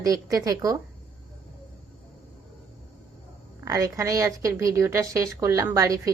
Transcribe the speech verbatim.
দেখতে থেকো। আর এখানেই আজকের ভিডিওটা শেষ করলাম। বাড়ি ফিরে